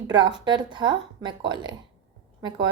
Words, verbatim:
drafter था Macaulay Macaulay